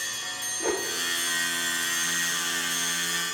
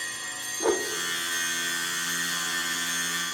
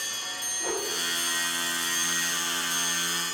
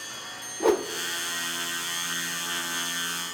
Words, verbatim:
(no speech)